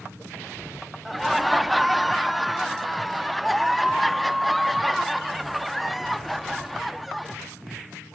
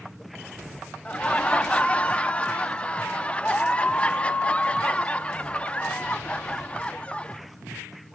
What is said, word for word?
(no speech)